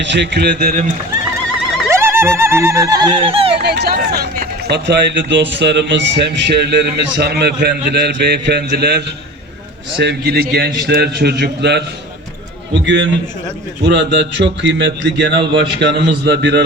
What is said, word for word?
Teşekkür ederim. Çok kıymetli Hataylı dostlarımız, hemşerilerimiz, hanımefendiler, beyefendiler, sevgili gençler, çocuklar. Bugün burada çok kıymetli genel başkanımızla bir arada